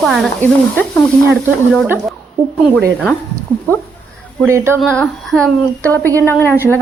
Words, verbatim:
ഉപ്പാണ് ഇത് ഇട്ട് നമുക്കിനി അടുത്ത് ഇതിലോട്ട് ഉപ്പും കൂടി ഇടണം. ഉപ്പ് കൂടി ഇട്ടൊന്ന് തിളപ്പിക്കേണ്ട അങ്ങനെ ആവശ്യമില്ല.